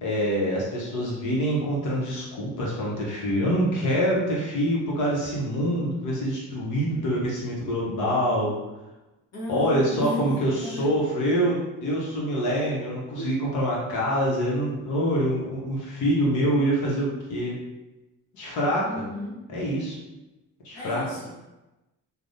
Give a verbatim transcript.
eh, as pessoas vivem encontrando desculpas pra não ter filho. "Eu não quero ter filho por causa desse mundo que vai ser destruído pelo aquecimento global. Olha Hum. só como que eu sofro, eu eu sou millennial, eu não consegui comprar uma casa, eu não olha, um um filho meu ia fazer o quê?". Gente fraca, Uhum. é isso, gente É fraca. isso.